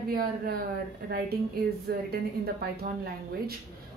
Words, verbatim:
we are uh, writing is uh, written in the Python language.